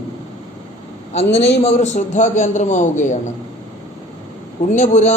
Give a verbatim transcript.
അങ്ങനെയും അവർ ശ്രദ്ധാകേന്ദ്രമാവുകയാണ്. പുണ്യപുരാ